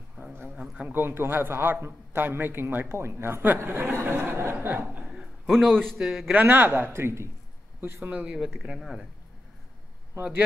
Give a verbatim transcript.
I'm, I'm going to have a hard time making my point now. Who knows the Granada Treaty? Who's familiar with the Granada? Well, just